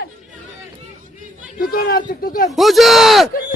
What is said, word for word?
Tukan artık tukan. Hoca!